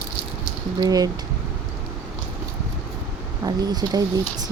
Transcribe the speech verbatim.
Bread আজকে সেটাই দিচ্ছি।